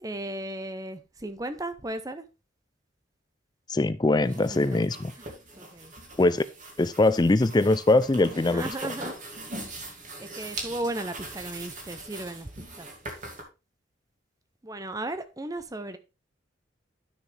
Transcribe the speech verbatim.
Eh, ¿cincuenta puede ser? Cincuenta, sí mismo. Ok. Pues eh, es fácil, dices que no es fácil y al final lo respondes. Es que estuvo buena la pista que me diste, sirven las pistas. Bueno, a ver, una sobre